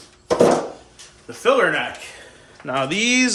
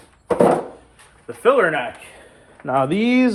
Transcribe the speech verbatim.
The filler neck. Now these